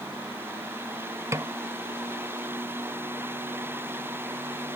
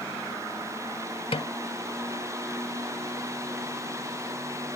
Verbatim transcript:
(no speech)